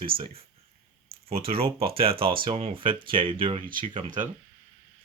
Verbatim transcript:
c'est safe. Faut toujours porter attention au fait qu'il y ait deux Richie comme tel.